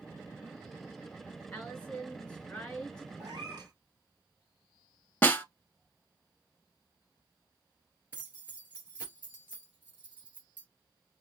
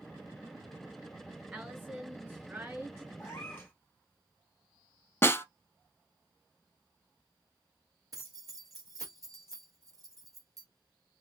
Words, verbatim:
Allison's right.